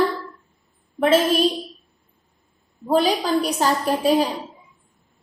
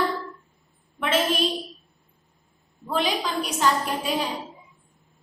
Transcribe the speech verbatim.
बड़े ही भोलेपन के साथ कहते हैं